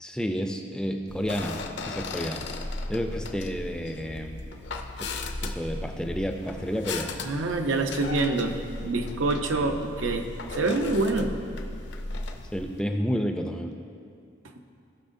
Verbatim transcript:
Sí, es eh, coreano, esa es coreano. Creo que es de, de, de, de pastelería, pastelería coreana. Ah, ya la estoy viendo. Bizcocho que se ve muy bueno. Sí, es muy rico también.